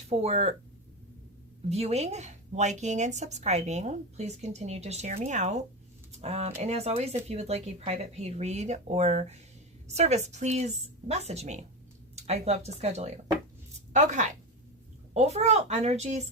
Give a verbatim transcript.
for viewing, liking, and subscribing. Please continue to share me out. Um, and as always, if you would like a private paid read or service, please message me. I'd love to schedule you. Okay. Overall energies